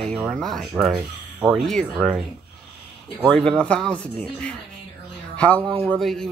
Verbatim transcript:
day or a night. Right. Or a year. Right. Or even a thousand years. How long were they even